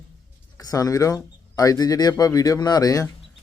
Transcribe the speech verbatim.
ਕਿਸਾਨ ਵੀਰੋ ਅੱਜ ਦੀ ਜਿਹੜੀ ਆਪਾਂ ਵੀਡੀਓ ਬਣਾ ਰਹੇ ਆ